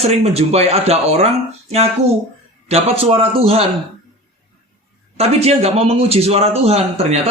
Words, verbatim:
sering menjumpai ada orang ngaku dapat suara Tuhan, tapi dia nggak mau menguji suara Tuhan. Ternyata